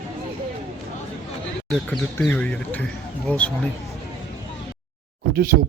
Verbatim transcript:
ਦਿੱਖ ਦਿੱਤੀ ਹੋਈ ਹੈ ਇੱਥੇ ਬਹੁਤ ਸੋਹਣੀ। ਕੁਝ